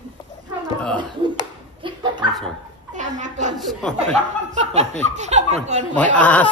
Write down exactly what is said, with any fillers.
Uh, I'm sorry. Sorry. Sorry. My ass.